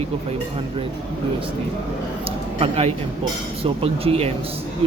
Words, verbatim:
five hundred U S D pag I M po. So pag G Ms